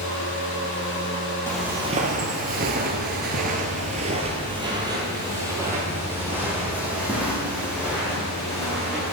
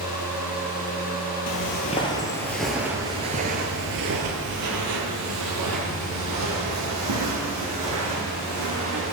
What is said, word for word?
(no speech)